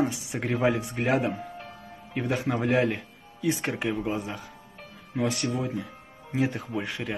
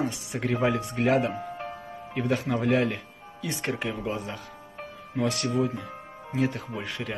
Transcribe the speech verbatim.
согревали взглядом и вдохновляли искоркой в глазах. Ну а сегодня нет их больше рядом.